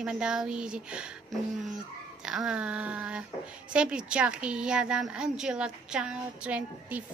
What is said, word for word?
Mandawi, um, uh, Simply Jackie, Adam, Angela, Child, twenty